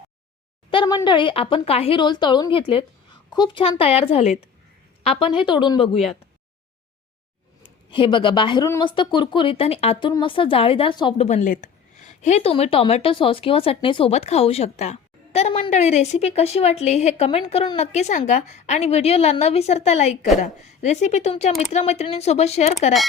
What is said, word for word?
तर मंडळी, आपण काही रोल तळून घेतलेत, खूप छान तयार झालेत. आपण हे तोडून बघूयात. हे बघा, बाहेरून मस्त कुरकुरीत आणि आतून मस्त जाळीदार सॉफ्ट बनलेत. हे तुम्ही टोमॅटो सॉस किंवा चटणीसोबत खाऊ शकता. तर मंडळी, रेसिपी कशी वाटली हे कमेंट करून नक्की सांगा आणि व्हिडिओला न विसरता लाईक करा. रेसिपी तुमच्या मित्रमैत्रिणींसोबत शेअर करा